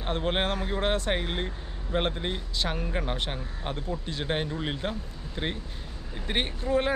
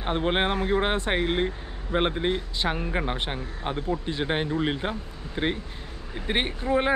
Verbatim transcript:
അതുപോലെ തന്നെ നമുക്കിവിടെ സൈഡിൽ വെള്ളത്തിൽ ശംഖ് ഉണ്ടാവും. ശംഖ് അത് പൊട്ടിച്ചിട്ട് അതിൻ്റെ ഉള്ളിലത്തെ ഇത്തിരി ഇത്തിരി ക്രൂവൽ